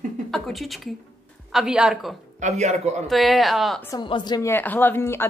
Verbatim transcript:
A kočičky. A vé erko. A vé erko, ano. To je uh, samozřejmě hlavní a